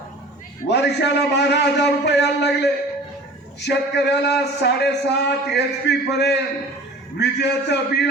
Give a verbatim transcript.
वर्षाला बारा हजार रुपये यायला लागले. शेतकऱ्याला साडेसात एच पी पर्यंत विजेचं बिल